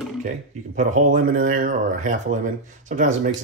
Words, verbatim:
Okay, you can put a whole lemon in there or a half a lemon. Sometimes it makes it